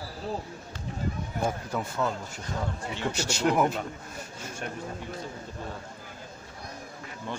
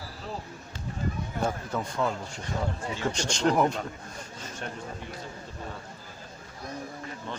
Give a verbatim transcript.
Jaki tam fal, bo się tylko przytrzymał.